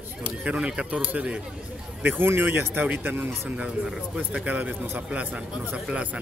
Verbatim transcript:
Nos dijeron el catorce de junio y hasta ahorita no nos han dado una respuesta, cada vez nos aplazan, nos aplazan.